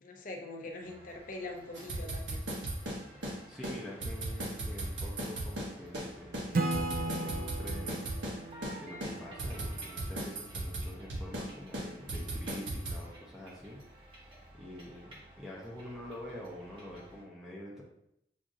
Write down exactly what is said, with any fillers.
no sé, como que nos interpela un poquito también. Sí, mira, que un poco como que entre lo que pasa y muchas veces se nos surge forma como de crítica o cosas así y, y a veces uno no lo ve o uno lo ve como medio